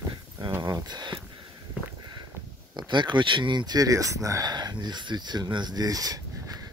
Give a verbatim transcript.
Вот. А так очень интересно, действительно, здесь.